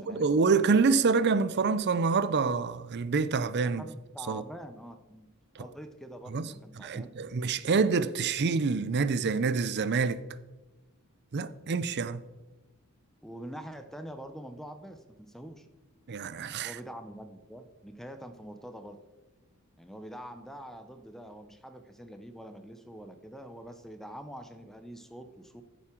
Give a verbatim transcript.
وكان لسه راجع من فرنسا النهارده. البيت تعبان في الاقتصاد. تعبان اه. طب قريت كده برضو انه خلاص، كان تعبان. مش قادر تشيل نادي زي نادي الزمالك؟ لا امشي يا عم. ومن الناحيه التانيه برضو ممدوح عباس ما تنساهوش. يعني هو بيدعم المجلس ده نكاية في مرتضى برضو. يعني هو بيدعم ده على ضد ده، هو مش حابب حسين لبيب ولا مجلسه ولا كده، هو بس بيدعمه عشان يبقى ليه صوت وصوت